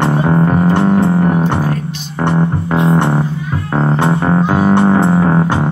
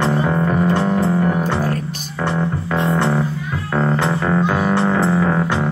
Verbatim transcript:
Thanks.